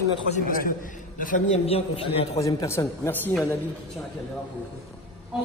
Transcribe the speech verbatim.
La troisième parce que la famille aime bien qu'on filme la troisième personne. Merci Nabil qui tient la caméra pour le coup.